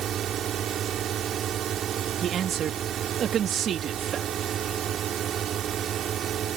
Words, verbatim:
He answered, "A conceited fellow."